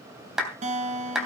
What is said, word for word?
(no speech)